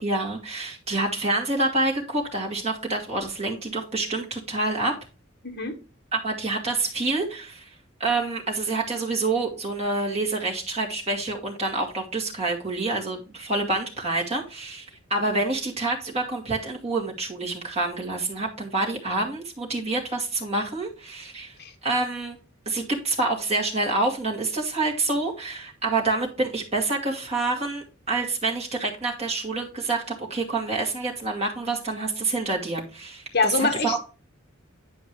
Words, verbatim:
Ja, die hat Fernsehen dabei geguckt. Da habe ich noch gedacht, oh, das lenkt die doch bestimmt total ab. Mhm. Aber die hat das viel. Ähm, also sie hat ja sowieso so eine Lese-Rechtschreibschwäche und dann auch noch Dyskalkulie, also volle Bandbreite. Aber wenn ich die tagsüber komplett in Ruhe mit schulischem Kram gelassen habe, dann war die abends motiviert, was zu machen. Ähm, sie gibt zwar auch sehr schnell auf und dann ist das halt so, aber damit bin ich besser gefahren, als wenn ich direkt nach der Schule gesagt habe, okay, komm, wir essen jetzt und dann machen wir's, dann hast du es hinter dir. Ja, Das so hat mache ich. überhaupt,